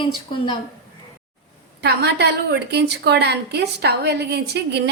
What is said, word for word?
ఉడికించుకుందాం. టమాటాలు ఉడికించుకోవడానికి స్టవ్ వెలిగించి గిన్నె